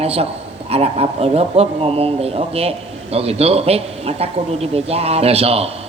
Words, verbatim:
Masuk Arab Eropa ngomong deh, oke. Okay. Oh gitu. Tapi mata kudu dibejar. Besok.